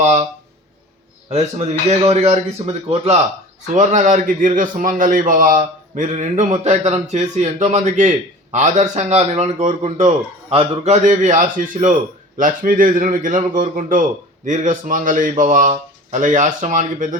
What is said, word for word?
అలాగే శ్రీమతి విజయగౌరి గారికి, శ్రీమతి కోట్ల సువర్ణ గారికి దీర్ఘ సుమంగళి భవ. మీరు నిండు ముత్తైతనం చేసి ఎంతోమందికి ఆదర్శంగా నిలవని కోరుకుంటూ ఆ దుర్గాదేవి ఆశీస్సులు లక్ష్మీదేవి దిన గిన్నెలు కోరుకుంటూ దీర్ఘ సుమంగళి భవ. అలాగే ఆశ్రమానికి పెద్ద